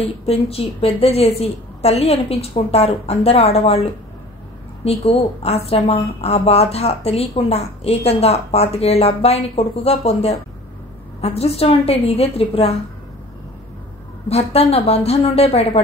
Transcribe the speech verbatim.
పెంచి పెద్ద చేసి తల్లి అనిపించుకుంటారు అందరు ఆడవాళ్ళు. నీకు ఆ శ్రమ ఆ బాధ తెలియకుండా ఏకంగా పాతికేళ్ల అబ్బాయిని కొడుకుగా పొందావు. అదృష్టం అంటే నీదే త్రిపుర. భర్త అన్న బంధం నుండే బయటపడ